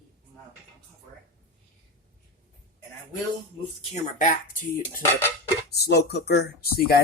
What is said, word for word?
I'll cover it. And I will move the camera back to, you, to the slow cooker so you guys